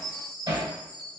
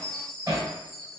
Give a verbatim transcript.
(no speech)